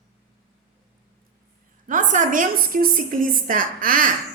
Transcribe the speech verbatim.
Nós sabemos que o ciclista A